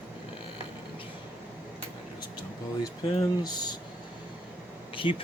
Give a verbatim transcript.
Just dump all these pins. Keep